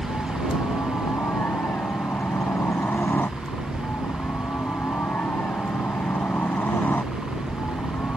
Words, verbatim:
(no speech)